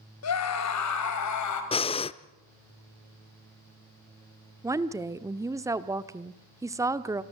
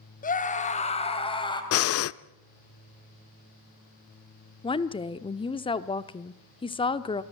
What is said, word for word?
One day, when he was out walking, he saw a girl